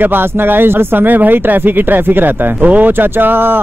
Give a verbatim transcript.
के पास ना गाइस हर समय भाई ट्रैफिक ही ट्रैफिक रहता है। ओ चाचा